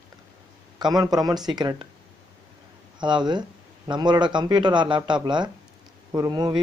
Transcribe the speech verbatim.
Comment promote secret. அதாவது நம்மளோட computer R லேப்டாப்பில் ஒரு மூவி